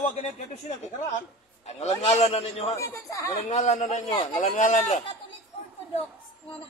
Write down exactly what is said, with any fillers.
Huwag ganyan kayo sila, kikaraan. Ngalan-ngalan na ninyo ha. Ngalan-ngalan na ninyo ha. Ngalan-ngalan na. Catholic Orthodox nga